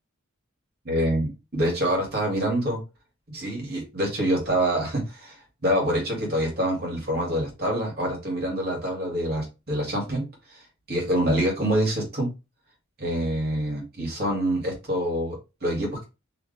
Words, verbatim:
Eh, de hecho, ahora estaba mirando, y sí, y de hecho yo estaba, daba por hecho que todavía estaban con el formato de las tablas. Ahora estoy mirando la tabla de la, de la Champions y es con una liga, como dices tú. Eh, y son estos los equipos.